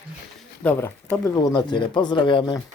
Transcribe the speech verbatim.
Dobra, to by było na tyle. Pozdrawiamy.